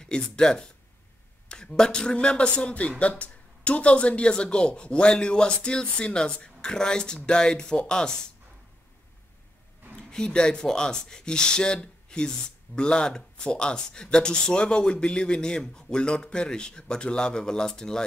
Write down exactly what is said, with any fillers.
is death. But remember something, that two thousand years ago, while we were still sinners, Christ died for us. He died for us. He shed his blood for us, that whosoever will believe in him will not perish, but will have everlasting life.